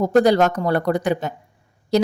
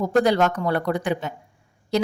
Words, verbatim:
ஒப்புதல் வாக்குமூலம் கொடுத்திருப்பேன். என்ன